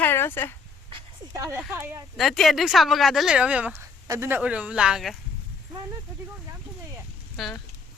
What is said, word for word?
ꯍꯥꯏꯔꯣꯁꯦ ꯅꯠꯇꯦ ꯑꯗꯨ ꯁꯥꯕꯀꯥꯟꯗ ꯂꯩꯔꯣ ꯕꯦꯝꯃ ꯑꯗꯨꯅ ꯎꯔꯨꯝ ꯂꯥꯡꯒ꯭ꯔꯦ ꯃꯥꯅ ꯐꯗꯤꯒꯣꯝ ꯌꯥꯝ ꯐꯖꯩꯌꯦ